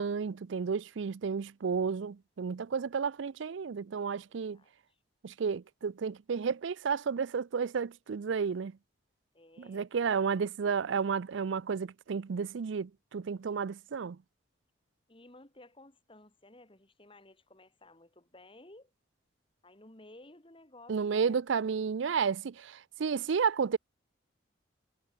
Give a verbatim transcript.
mãe, tu tem dois filhos, tem um esposo, tem muita coisa pela frente ainda. Então, acho que acho que, que tu tem que pe- repensar sobre essas tuas atitudes aí, né? Mas é É, que é uma decisão, é uma, é uma coisa que tu tem que decidir, tu tem que tomar a decisão. e manter a constância, né? Porque a gente tem mania de começar muito bem, aí no meio do No negócio meio do caminho, é, se, se, se acontecer